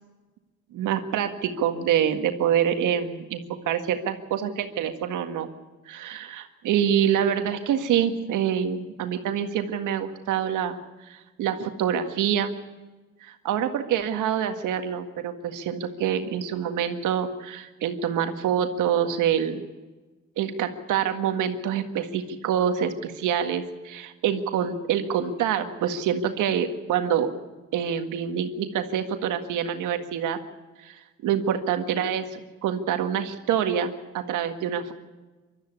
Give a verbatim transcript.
más práctico de, de poder em, enfocar ciertas cosas que el teléfono no. Y la verdad es que sí, eh, a mí también siempre me ha gustado la, la fotografía. Ahora porque he dejado de hacerlo, pero pues siento que en su momento el tomar fotos, el, el captar momentos específicos, especiales, el, con- el contar, pues siento que cuando eh, vi mi, mi clase de fotografía en la universidad, lo importante era eso, contar una historia a través de una foto.